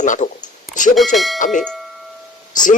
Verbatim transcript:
নাটক। সে বলছেন আমি